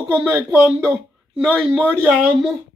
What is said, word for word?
come quando noi moriamo.